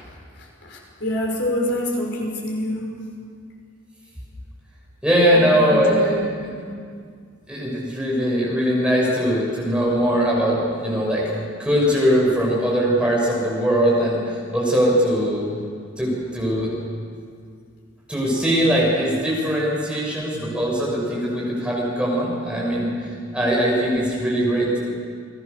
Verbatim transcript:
Yeah, so it was nice talking to you. Yeah, no, it, it- it's really really nice to to know more about, you know, like culture from other parts of the world, and also to to to to see like these differentiations, but also the things that we could have in common. I mean, I, I think it's really great